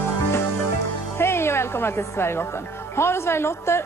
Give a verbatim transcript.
Hej och välkomna till Sverigelotten. Har du Sverigelotter